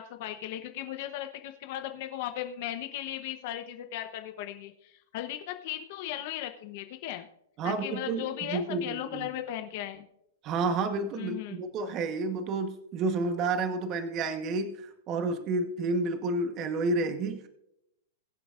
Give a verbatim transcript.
सफाई के लिए, क्योंकि मुझे ऐसा लगता है कि उसके बाद अपने को वहां पे मेहंदी के लिए भी सारी चीजें तैयार करनी पड़ेंगी। हल्दी का थीम तो येलो ही रखेंगे, ठीक है, हाँ ताकि मतलब बिल्कुल जो भी है सब बिल्कुल येलो बिल्कुल। कलर में पहन के आए। हाँ हाँ बिल्कुल हम्म बिल्कुल, हम्म। वो तो है ही, वो तो जो समझदार है वो तो पहन के आएंगे ही। और उसकी थीम बिल्कुल एलो ही रहेगी।